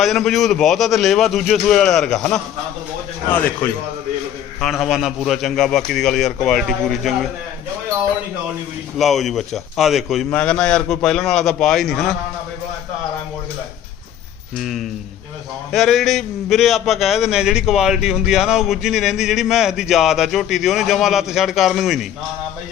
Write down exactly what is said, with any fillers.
ਵਜਨ ਵਜੂਦ ਬਹੁਤ ਆ ਤੇ ਲੇਵਾ ਦੂਜੇ ਸੂਏ ਵਾਲੇ ਵਰਗਾ ਹਨਾ। ਆਹ ਦੇਖੋ ਜੀ ਖਾਣ ਹਵਾਨਾ ਪੂਰਾ ਚੰਗਾ। ਬਾਕੀ ਦੀ ਗੱਲ ਯਾਰ ਕੁਆਲਿਟੀ ਪੂਰੀ ਚੰਗੀ। ਲਾਓ ਜੀ ਬੱਚਾ। ਆਹ ਦੇਖੋ ਜੀ ਮੈਂ ਕਹਿੰਦਾ ਯਾਰ ਕੋਈ ਪਹਿਲਾਂ ਵਾਲਾ ਤਾਂ ਪਾ ਹੀ ਨਹੀਂ ਹਨਾ। ਹੂੰ ਯਾਰ ਜਿਹੜੀ ਵੀਰੇ ਆਪਾਂ ਕਹਿ ਦਿੰਦੇ ਆ ਜਿਹੜੀ ਕੁਆਲਿਟੀ ਹੁੰਦੀ ਆ ਨਾ ਉਹ ਗੁੱਝੀ ਨਹੀਂ ਰਹਿੰਦੀ। ਜਿਹੜੀ ਮੈਂ ਦੀ ਯਾਦ ਆ ਝੋਟੀ ਦੀ ਉਹਨੇ ਜਮਾ ਲੱਤ ਛੱਡ ਕਰਨ ਨੂੰ ਹੀ ਨਹੀਂ।